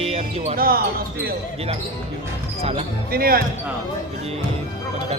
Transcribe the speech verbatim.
R G one. No, still. G lang. Salah. Sino yun? Ah, hindi pagka